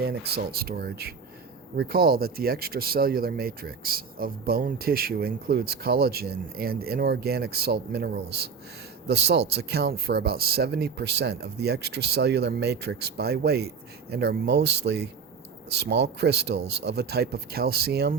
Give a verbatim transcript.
organic salt storage. Recall that the extracellular matrix of bone tissue includes collagen and inorganic salt minerals. The salts account for about seventy percent of the extracellular matrix by weight and are mostly small crystals of a type of calcium